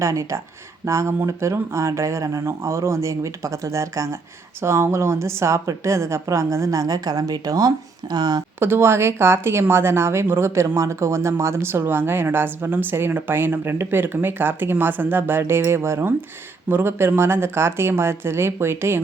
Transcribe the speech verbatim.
அனிதா நாங்கள் மூணு பேரும் டிரைவர் அண்ணனும் அவரும் வந்து எங்கள் வீட்டு பக்கத்தில் தான் இருக்காங்க. ஸோ அவங்களும் வந்து சாப்பிட்டு அதுக்கப்புறம் அங்கேருந்து நாங்கள் கிளம்பிட்டோம். பொதுவாகவே கார்த்திகை மாதனாவே முருகப்பெருமானுக்கு உகந்த மாதம்னு சொல்லுவாங்க. என்னோடய ஹஸ்பண்டும் சரி என்னோடய பையனும் ரெண்டு பேருக்குமே கார்த்திகை மாதம் தான் பர்த்டேவே வரும். முருகப்பெருமானை அந்த கார்த்திகை மாதத்துலேயே போயிட்டு